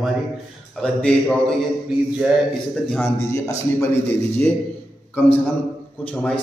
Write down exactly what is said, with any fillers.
हमारी अगर देख रहा हो तो ये प्लीज़ जो है इसे पे ध्यान दीजिए, असली पर नहीं दे दीजिए, कम से कम कुछ हमारी